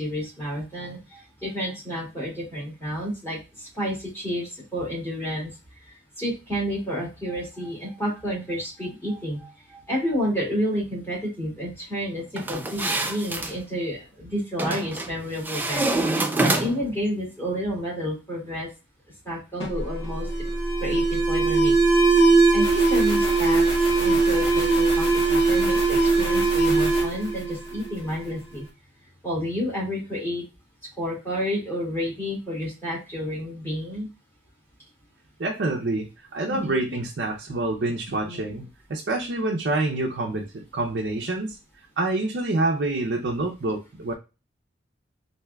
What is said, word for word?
series marathon, different snack for different rounds, like spicy chips for endurance, sweet candy for accuracy, and popcorn for speed eating. Everyone got really competitive and turned a simple games into this hilarious, memorable event. And even gave this little medal for best snack combo or most creative flavor mix. And this turning snacks into a playful competition makes the experience way more fun than just eating mindlessly. Well, do you ever create scorecard or rating for your snack during being? Definitely. I love rating snacks while binge watching, especially when trying new combi- combinations. I usually have a little notebook